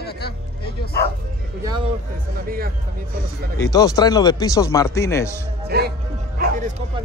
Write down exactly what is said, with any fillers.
Acá, ellos, cuidado, es una amiga, también todos están aquí. Y todos traen lo de Pisos Martínez. Sí, Martínez Company.